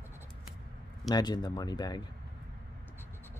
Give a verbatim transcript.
Imagine the money bag.